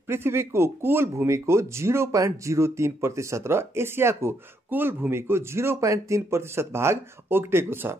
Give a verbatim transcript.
पृथ्वीको कुल भूमिको zero point zero तीन प्रतिशत र एसियाको कुल भूमिको जीरो पॉइंट तीन प्रतिशत भाग ओगटेको छ।